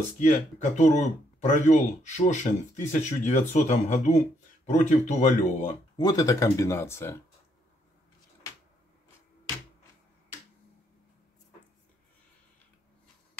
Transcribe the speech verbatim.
доске, которую провел Шошин в тысяча девятисотом году против Тувалева. Вот эта комбинация.